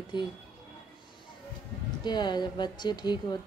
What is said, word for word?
थी। क्या बच्चे ठीक होते